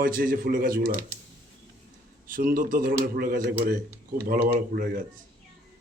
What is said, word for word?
হয়েছে এই যে ফুলের গাছগুলো, সুন্দর তো ধরনের ফুলের গাছ, একবারে খুব ভালো ভালো ফুলের গাছ।